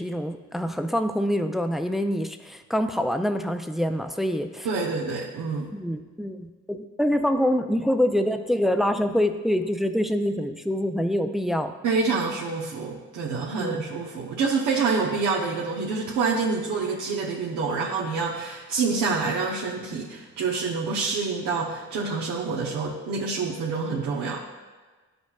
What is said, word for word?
一种啊很放空的一种状态，因为你是刚跑完那么长时间嘛，所以对对对，嗯嗯嗯。但是放空，你会不会觉得这个拉伸会对就是对身体很舒服，很有必要？非常舒服，对的，很舒服，就是非常有必要的一个东西。就是突然间你做了一个激烈的运动，然后你要静下来，让身体就是能够适应到正常生活的时候，那个十五分钟很重要。